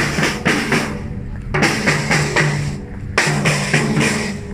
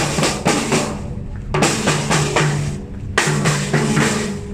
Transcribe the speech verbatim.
(no speech)